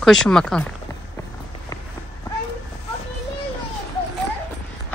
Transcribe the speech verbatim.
Koşun bakalım.